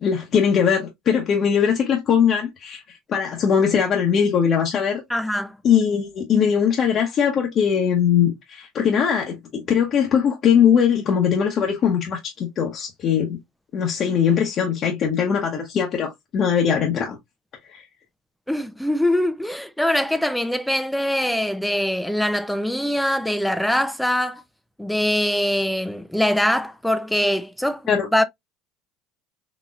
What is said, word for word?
las tienen que ver, pero que me dio gracia que las pongan, para, supongo que será para el médico que la vaya a ver. Ajá. Y, y me dio mucha gracia porque, porque nada, creo que después busqué en Google y como que tengo los ovarios como mucho más chiquitos, que no sé, y me dio impresión, dije, ay, tendré alguna patología, pero no debería haber entrado. No, pero es que también depende de, de la anatomía, de la raza, de la edad, porque eso Claro. va